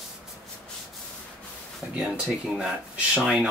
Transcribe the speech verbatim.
Again, taking that shine